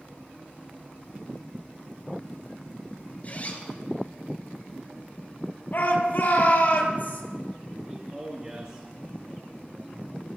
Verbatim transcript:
Advance! Oh, yes.